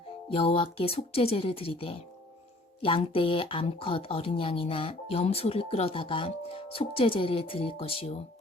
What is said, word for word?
여호와께 속죄제를 드리되 양떼의 암컷 어린 양이나 염소를 끌어다가 속죄제를 드릴 것이요